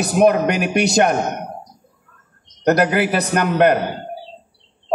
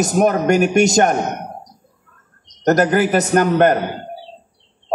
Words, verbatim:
is more beneficial to the greatest number